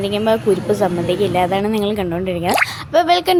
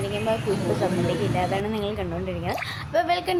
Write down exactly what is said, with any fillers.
ഇരിക്കുമ്പോൾ കുരിപ്പ് സമ്മതിക്കില്ല. അതാണ് നിങ്ങൾ കണ്ടുകൊണ്ടിരിക്കുന്നത്. അപ്പോൾ വെൽക്കം